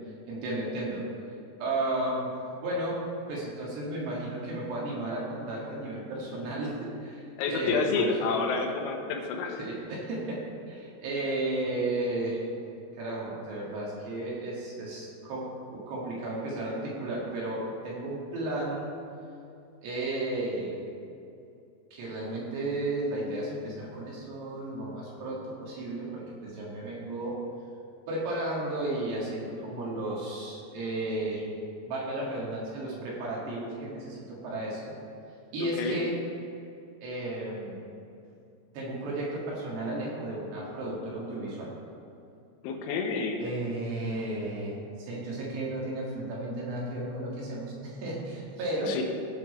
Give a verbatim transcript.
Entiendo, entiendo. Ah, bueno, pues entonces me imagino que me puedo animar a contarte a nivel personal. Eso te iba a Eh, decir, pues ahora algo más personal. sí. Eh, carajo, de verdad es que es, es co- complicado empezar a articular, pero tengo un plan eh, que realmente la idea es empezar con esto lo más pronto posible porque pues ya me vengo preparando y haciendo como los, eh, valga la redundancia, los preparativos que necesito para esto. Y Ok, es que em, tengo un proyecto personal, Alejo, de una productora audiovisual. ok. Eh, sé- yo sé que no tiene absolutamente nada que ver con lo que hacemos, pero Sí.